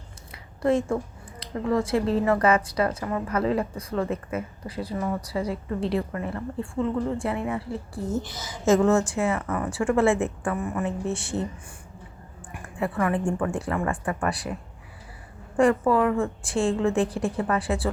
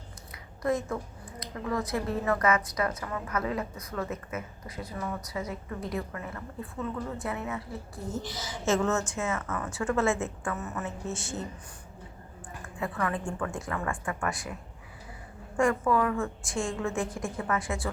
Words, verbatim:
তো এই তো এগুলো হচ্ছে বিভিন্ন গাছটা আছে, আমার ভালোই লাগতেছিলো দেখতে, তো সেজন্য হচ্ছে যে একটু ভিডিও করে নিলাম। এই ফুলগুলো জানি না আসলে কি, এগুলো হচ্ছে ছোটোবেলায় দেখতাম অনেক বেশি, এখন অনেক দিন পর দেখলাম রাস্তার পাশে। তো এরপর হচ্ছে এগুলো দেখে দেখে বাসায় চলে